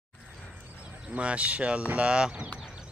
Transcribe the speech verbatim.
माशाल्लाह।